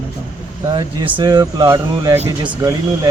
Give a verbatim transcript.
ਤਾਂ ਜਿਸ ਪਲਾਟ ਨੂੰ ਲੈ ਕੇ ਜਿਸ ਗਲੀ ਨੂੰ ਲੈ